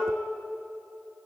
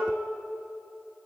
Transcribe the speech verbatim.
(no speech)